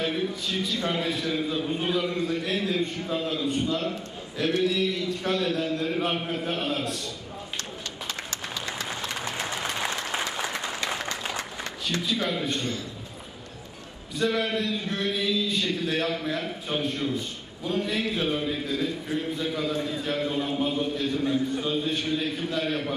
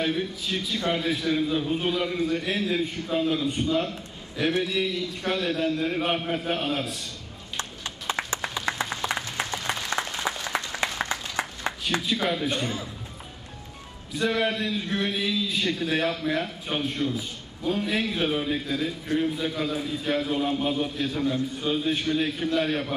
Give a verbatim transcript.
Çiftçi kardeşlerimize huzurlarınızda en derin şükranlarını sunar, ebediye intikal edenleri rahmetle anarız. Çiftçi kardeşlerim, bize verdiğiniz güveni en iyi şekilde yapmaya çalışıyoruz. Bunun en güzel örnekleri köyümüze kadar ihtiyacı olan mazot getirmemiz, sözleşmeli ekimler yapan